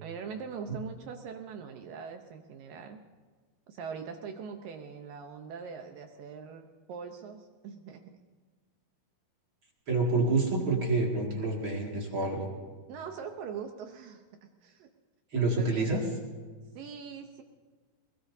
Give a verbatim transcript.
A mí realmente me gusta mucho hacer manualidades en general. O sea, ahorita estoy como que en la onda de, de hacer bolsos. Pero por gusto, porque de pronto los vendes o algo. No, solo por gusto. ¿Y los Realmente, utilizas? sí, sí.